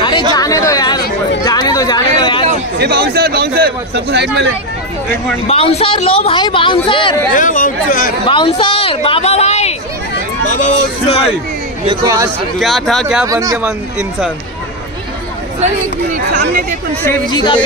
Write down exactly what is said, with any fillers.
अरे जाने दो यार, जाने दो जाने दो यार। ये बाउंसर बाउंसर सबको साइड में ले। बाउंसर लो भाई, बाउंसर बाउंसर बाबा भाई, बाबा भाई देखो आज क्या था, क्या बन गया इंसान। सर एक मिनट सामने देखो, शिव जी का